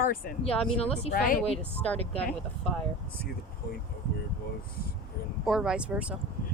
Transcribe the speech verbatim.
arson. Yeah, I mean, unless you right? find a way to start a gun okay. with a fire. See the point of where it was. Or vice versa.